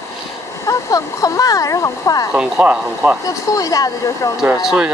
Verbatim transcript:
它很很慢还是很快？很快很快，就粗一下子就生出来了。对，粗一下。